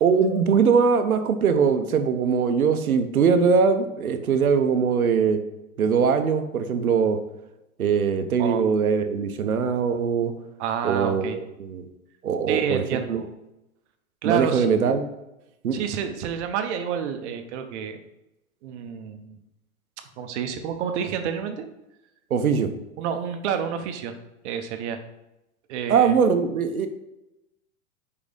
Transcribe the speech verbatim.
O un poquito más, más complejo, o sea, pues, como yo, si tuviera tu edad, eh, estudiaría algo como de, de dos años, por ejemplo, eh, técnico Oh, de aire acondicionado, ah, ok. o, o, Sí, o, por ejemplo, entiendo. Claro, manejo de sí. metal. Sí, ¿Mm? se, se le llamaría igual, eh, creo que, un- ¿cómo se dice? ¿Cómo, cómo te dije anteriormente? Oficio. Uno, un, claro, un oficio eh, sería. Ah, Eh, bueno,